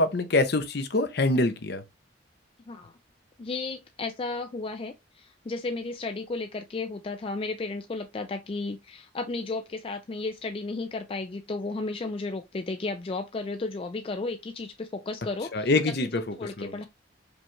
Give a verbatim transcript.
आपने कैसे उस चीज़ को हैंडल किया? हाँ, ये एक ऐसा हुआ है, जैसे मेरी स्टडी को लेकर के होता था, मेरे पेरेंट्स को लगता था कि अपनी जॉब के साथ में ये स्टडी नहीं कर पाएगी, तो वो हमेशा मुझे रोकते थे कि आप जॉब कर रहे हो तो जॉब ही करो, एक ही चीज़ पे फ़ोकस करो, अच्छा, एक ही बाकी चीज़ पे चीज़ छोड़ फ़ोकस के करो। पढ़ा